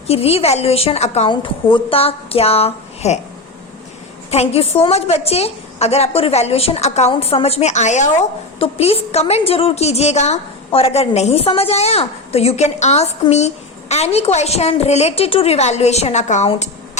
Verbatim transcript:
कि revaluation account होता क्या है। थैंक यू सो मच बच्चे। अगर आपको रिवैल्यूएशन अकाउंट समझ में आया हो तो प्लीज कमेंट जरूर कीजिएगा, और अगर नहीं समझ आया तो you can ask me any question related to revaluation account